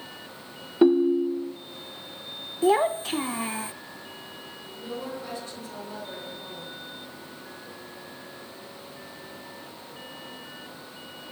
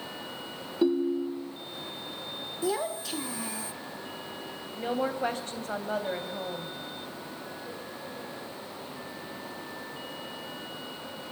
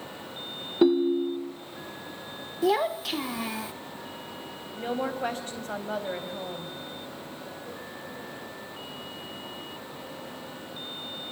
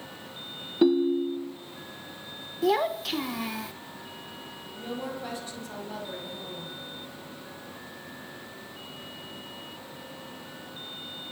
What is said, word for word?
Yota. No more questions on Mother at home.